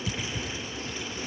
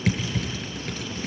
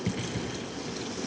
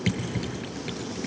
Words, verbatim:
(no speech)